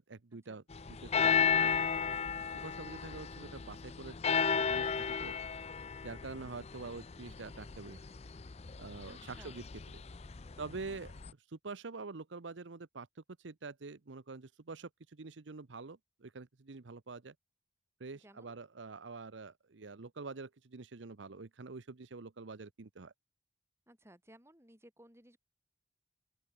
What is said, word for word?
এক দুই টা আচ্ছা। বিশেষ করে খরচ-সাপেক্ষ থাকে হচ্ছে ওটা বাছাই করে জিনিস থাকে তো। যার কারণে হয়তোবা ওই জিনিসটা টাটকা পেয়েছি। আ আচ্ছা। শাকসবজির ক্ষেত্রে। তবে সুপার শপ আবার লোকাল বাজারের মধ্যে পার্থক্য হচ্ছে এটা যে মনে করেন যে সুপার শপ কিছু জিনিসের জন্য ভালো। ওইখানে কিছু জিনিস ভালো পাওয়া যায়। ফ্রেশ যেমন? আবার আ আবার আ ইয়া লোকাল বাজারের কিছু জিনিসের জন্য ভালো। ওইখানে ওইসব জিনিস আবার লোকাল বাজারে কিনতে হয়। আচ্ছা, যেমন নিজে কোন জিনিস